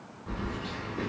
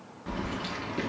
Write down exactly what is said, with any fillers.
(no speech)